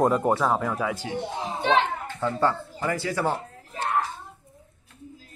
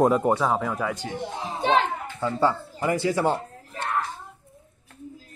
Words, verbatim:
我的果车好朋友在一起，哇，很棒。好，那你写什么？